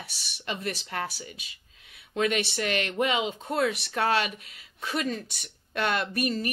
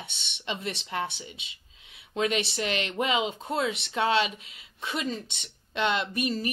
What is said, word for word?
of this passage, where they say, well, of course, God couldn't uh, be near